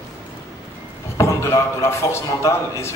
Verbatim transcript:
Prendre de la, de la force mentale et se